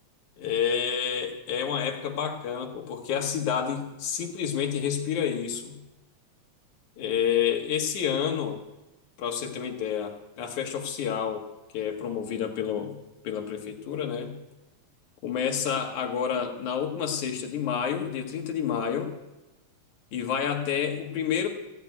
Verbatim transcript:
É, é uma época bacana, pô, porque a cidade simplesmente respira isso. É, esse ano, para você ter uma ideia, a festa oficial, que é promovida pelo, pela prefeitura, né? Começa agora na última sexta de maio, dia trinta de maio, e vai até o primeiro